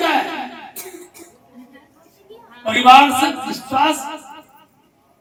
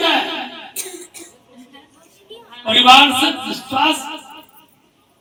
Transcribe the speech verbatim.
परिवार से विश्वास